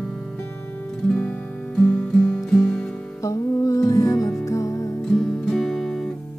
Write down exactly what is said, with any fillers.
Oh, Lamb of God,